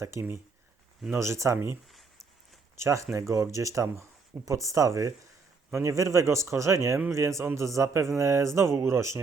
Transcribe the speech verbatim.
takimi nożycami. Ciachnę go gdzieś tam u podstawy. No nie wyrwę go z korzeniem, więc on zapewne znowu urośnie.